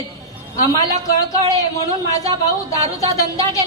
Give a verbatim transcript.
आम्हाला कळकळ आहे म्हणून माझा भाऊ दारूचा धंदा केला.